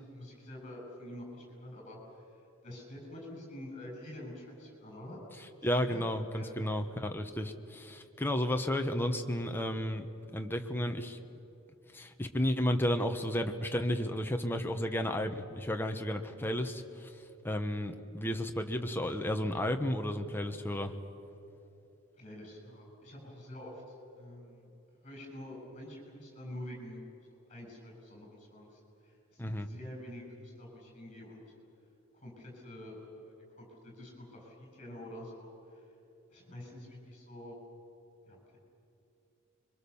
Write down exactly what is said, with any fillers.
Musik selber von ihm noch nicht gehört, aber das steht zum Beispiel diesen, äh, Lieder mit Travis an, oder? Ja, genau, ganz genau. Ja, richtig. Genau, sowas höre ich. Ansonsten ähm, Entdeckungen. Ich, ich bin jemand, der dann auch so sehr beständig ist. Also ich höre zum Beispiel auch sehr gerne Alben. Ich höre gar nicht so gerne Playlists. Ähm, wie ist es bei dir? Bist du eher so ein Alben- oder so ein Playlist-Hörer? Playlist. Äh, ich habe auch sehr oft, ähm, höre ich nur manche Künstler nur wegen so ein, zwei besonderen Songs. Es gibt Mhm. sehr wenige Künstler, wo ich hingehe und komplette, äh, die komplette Diskografie kenne oder so. Es ist meistens wirklich so, ja, Playlist.